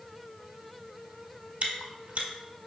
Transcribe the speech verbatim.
(no speech)